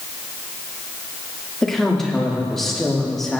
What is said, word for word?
The Count, however, was still unsatisfied.